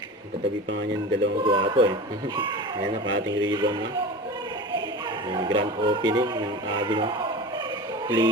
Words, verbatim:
Katabi pa nga yung dalawang guwapo eh. Ayan na, parating ribbon na. Yung grand opening ng Avino.